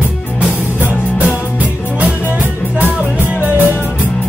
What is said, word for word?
(no speech)